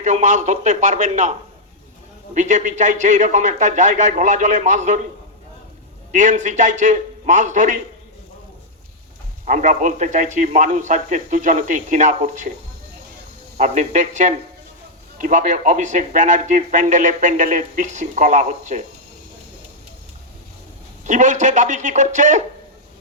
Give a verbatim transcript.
কেউ মাছ ধরতে পারবেন না। বিজেপি চাইছে এরকম একটা জায়গায় ঘোলা জলে মাছ ধরি, টিএমসি চাইছে মাছ ধরি। আমরা বলতে চাইছি মানুষ আজকে দুজনকেই ঘৃণা করছে। আপনি দেখছেন কিভাবে অভিষেক ব্যানার্জির প্যান্ডেলে প্যান্ডেলে বিশৃঙ্খলা হচ্ছে। কি বলছে, দাবি কি করছে?